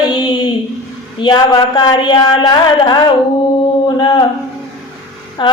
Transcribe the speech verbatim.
यावा कार्याला धावून